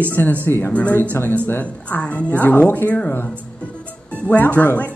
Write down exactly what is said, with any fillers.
East Tennessee. I remember no, you telling us that. I know. Did you walk here or? Well, you drove? I went